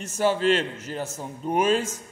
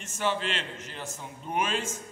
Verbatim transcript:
E só ver geração dois,